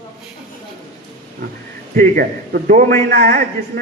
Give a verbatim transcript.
ठीक है, तो दो महीना है जिसमें